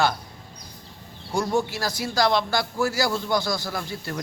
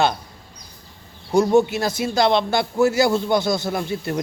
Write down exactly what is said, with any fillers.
খুলবো কিনা চিন্তা ভাবনা কইরা হুজুর পাক সাল্লাল্লাহু আলাইহি ওয়াসাল্লাম চিত্তে